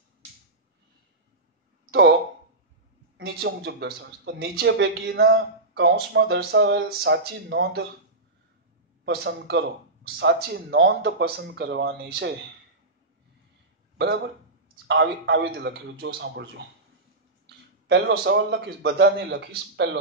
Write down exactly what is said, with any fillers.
તો નીચે મુજબ દર્શાવે છે. તો નીચે પૈકીના કૌંસમાં દર્શાવેલ સાચી નોંધ પસંદ કરો. સાચી નોંધ પસંદ કરવાની છે. બરાબર, આવી આવી રીતે લખેલું. જો સાંભળજો. પહેલો સવાલ લખીશ, બધા નહીં લખીશ. પહેલો